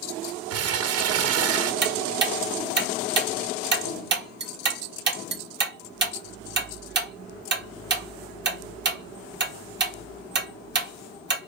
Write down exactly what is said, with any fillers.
(no speech)